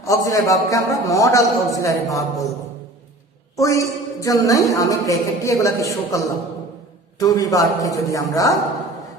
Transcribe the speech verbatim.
Auxiliary ভার্বকে আমরা modal auxiliary verb বলবো। ওই জন্যই আমি ব্র্যাকেট দিয়ে এগুলাকে শো করলাম। টু বি ভার্বকে যদি আমরা